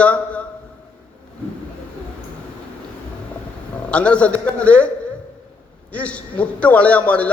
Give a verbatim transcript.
അങ്ങനെ ശ്രദ്ധിക്കേണ്ടത് ഈ മുട്ട് വളയാൻ പാടില്ല.